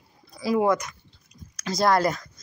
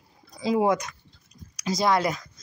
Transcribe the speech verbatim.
Вот. Взяли